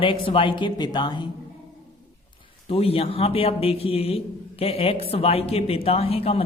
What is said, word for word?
X Y के पिता हैं। तो यहां पे आप देखिए कि एक्स वाई के पिता हैं का